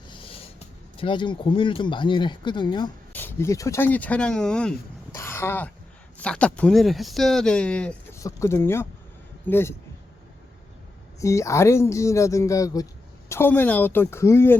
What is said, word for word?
제가 지금 고민을 좀 많이 했거든요. 이게 초창기 차량은 다 싹 다 분해를 했어야 됐었거든요. 근데 이 알엔진이라든가 그 처음에 나왔던 그 위에